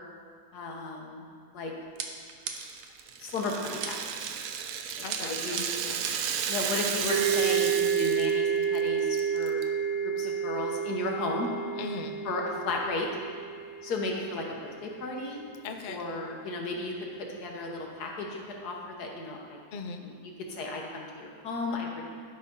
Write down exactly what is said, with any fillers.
um, like slumber party tasks. Right? You know, what if you were to say you do manis and petties for groups of girls in your home mm-hmm. for a flat rate? So maybe for like a birthday party, okay. or you know, maybe you could put together a little package you could offer that you know, like, mm-hmm. you could say, I come to your home, I bring